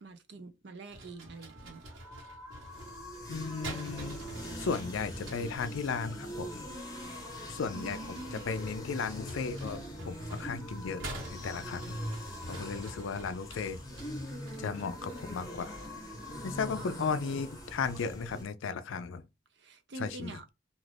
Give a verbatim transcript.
มากินมาแลกเองอะไรอย่างเงี้ยส่วนใหญ่จะไปทานที่ร้านครับผมส่วนใหญ่ผมจะไปเน้นที่ร้านบุฟเฟ่ต์เพราะผมค่อนข้างกินเยอะในแต่ละครั้งผมเลยรู้สึกว่าร้านบุฟเฟ่ต์จะเหมาะกับผมมากกว่าไม่ทราบว่าคุณอ้อนี้ทานเยอะไหมครับในแต่ละครั้งแบบจริงๆอ่ะ